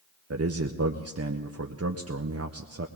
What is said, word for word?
That is his buggy standing before the drugstore on the opposite side.